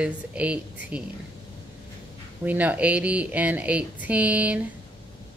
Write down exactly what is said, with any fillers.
is eighteen. We know eighty and eighteen